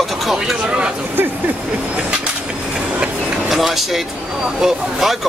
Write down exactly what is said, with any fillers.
Doctor Cox. And I said, well, I've got